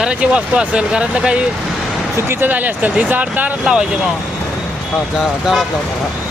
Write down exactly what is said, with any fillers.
घराची वास्तू असेल, घरातलं काही चुकीचं झाले असतील ती झाड दारात लावायचे मामा. हा दारात लावणार.